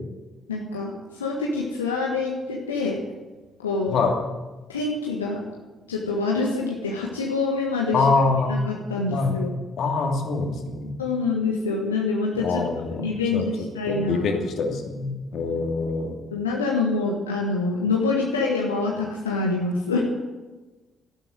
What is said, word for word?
なんか、その時ツアーで行ってて、こう、はい。天気がちょっと悪すぎてはち合目までしか行けなあかったんあ、はい。ですよ。ああ、そうなんですね。そうなんですよ。なんでまたちょっとああ、リベじゃあちょっンジしたいとリベンジなと。したいですね。えー、長野も、あの、登りたい山はたくさんあります。